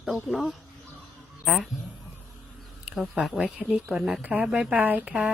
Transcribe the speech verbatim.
ตกเนาะค่ะก็ฝากไว้แค่นี้ก่อนนะคะบ๊ายบายค่ะ